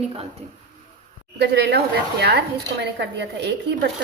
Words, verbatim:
निकालती हूँ। गजरेला हो गया तैयार, इसको मैंने कर दिया था एक ही बर्तन